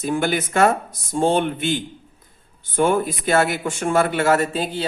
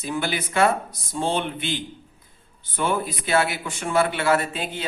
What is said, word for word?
Symbol इसका small v। सो इसके आगे क्वेश्चन मार्क लगा देते हैं कि